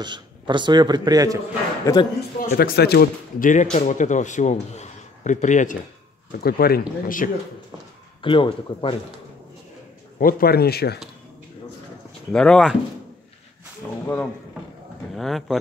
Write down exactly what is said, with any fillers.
про свое предприятие. Это, это, кстати, вот директор вот этого всего предприятия. Такой парень, вообще клевый такой парень. Вот парни еще. Здорово. А, парень.